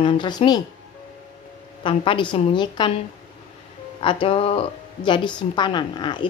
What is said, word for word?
dengan resmi tanpa disembunyikan atau jadi simpanan. Nah,